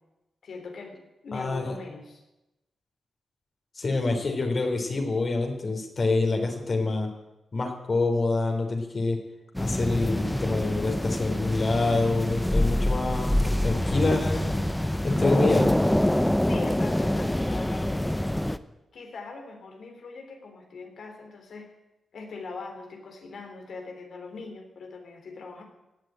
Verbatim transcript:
Siento que me agoto Ah, menos. sí, me imagino, yo creo que sí, pues obviamente, si estás ahí en la casa, estás más, más cómoda, no tenés que hacer el tema de moverte hacia algún lado, es mucho más, más tranquila, entre comillas. Sí, exacto, exacto. Entonces, quizás a lo mejor me influye que como estoy en casa, entonces estoy lavando, estoy cocinando, estoy atendiendo a los niños, pero también estoy trabajando.